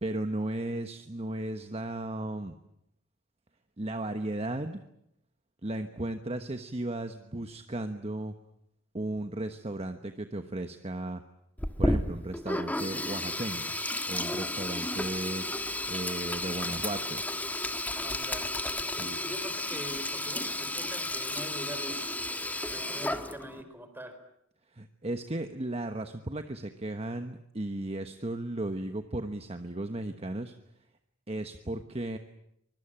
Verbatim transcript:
pero no es, no es la, la variedad, la encuentras es si vas buscando un restaurante que te ofrezca, por ejemplo, un restaurante oaxaqueño o un restaurante eh, de Guanajuato. Yo creo que porque no se quejan que no hay lugares mexicana ahí como tal. Es que la razón por la que se quejan, y esto lo digo por mis amigos mexicanos, es porque